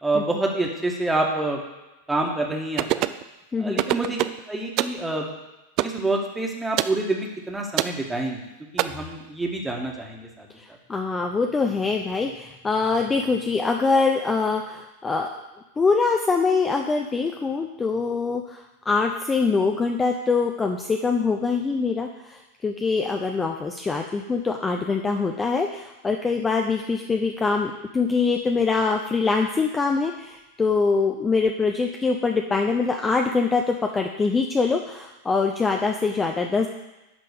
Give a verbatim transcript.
अ, हुँ, हुँ। बहुत ही अच्छे से आप काम कर रही हैं अपना। हुँ, अ, हुँ। लेकिन मुझे ये बताइए कि अ, इस वर्कस्पेस में आप पूरे दिन में कितना समय बिताएँगी? क्योंकि हम ये भी जानना चाहेंगे साथ ही साथ। हाँ, वो तो है भाई। अ, देखो जी, अगर अ अ, पूरा समय अगर देखूँ तो आठ से नौ घंटा तो कम से कम होगा ही मेरा, क्योंकि अगर मैं ऑफ़िस जाती हूँ तो आठ घंटा होता है और कई बार बीच-बीच में भी काम, क्योंकि ये तो मेरा फ्रीलांसिंग काम है, तो मेरे प्रोजेक्ट के ऊपर डिपेंड है, मतलब आठ घंटा तो पकड़ के ही चलो और ज़्यादा से ज़्यादा दस